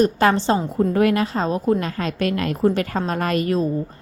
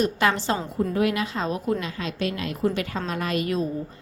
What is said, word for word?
สืบตามส่องคุณด้วยนะคะว่าคุณนะหายไปไหนคุณไปทำอะไรอยู่